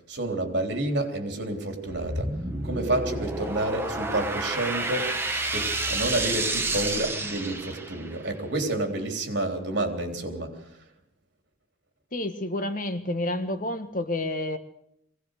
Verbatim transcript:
Sono una ballerina e mi sono infortunata. Come faccio per tornare sul palcoscenico e non avere più paura dell'infortunio? Ecco, questa è una bellissima domanda, insomma. Sì, sicuramente mi rendo conto che